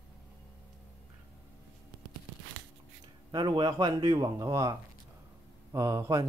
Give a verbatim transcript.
那如果要换滤网的话，呃，换